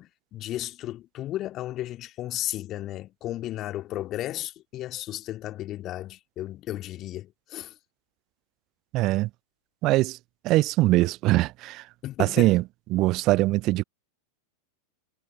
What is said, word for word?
de estrutura onde a gente consiga, né, combinar o progresso e a sustentabilidade, eu, eu diria. É, mas é isso mesmo. Assim, gostaria muito de